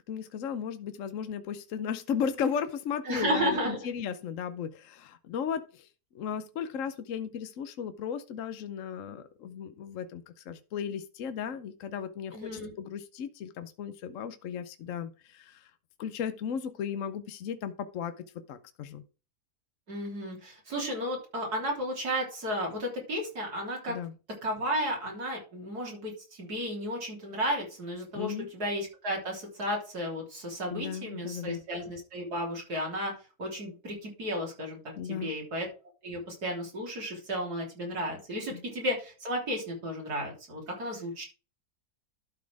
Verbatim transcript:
Как ты мне сказала, может быть, возможно, я после т нашего с тобой разговора посмотрю, мне интересно, да, будет. Но вот, а, сколько раз вот я не переслушивала просто даже на в в этом, как скажешь, плейлисте, да. И когда вот мне хочется Мгм. погрустить или там вспомнить свою бабушку, я всегда включаю эту музыку и могу посидеть там, поплакать, вот так скажу. Мгм. Слушай, ну вот, а, она, получается, вот эта песня, она как Да. таковая, она, может быть, тебе и не очень-то нравится, но из-за того, что у Мгм. тебя есть какая-то ассоциация вот со Да, событиями, с да-да-да. связанной с твоей бабушкой, она очень прикипела, скажем так, к Да. тебе, и поэтому ты её постоянно слушаешь, и в целом она тебе нравится. Или всё-таки тебе сама песня тоже нравится? Вот как она звучит?